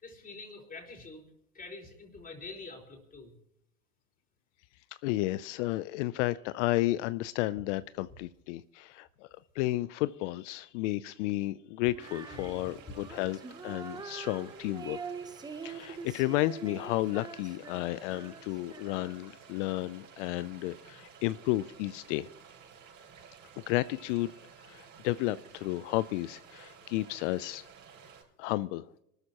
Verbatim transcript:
This feeling of gratitude carries into my daily outlook too. Yes, uh, in fact, I understand that completely. Playing footballs makes me grateful for good health and strong teamwork. It reminds me how lucky I am to run, learn, and uh, improve each day. Gratitude developed through hobbies keeps us humble.